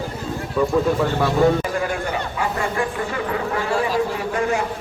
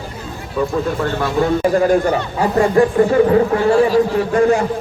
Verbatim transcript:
proposal पर्यंत मांगरोल हा प्रज्वत किशोर घोड कोल्हारी आपण